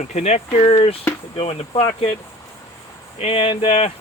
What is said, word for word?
Connectors that go in the bucket, and uh,